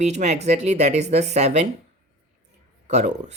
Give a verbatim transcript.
बीच में exactly that is the seven crore.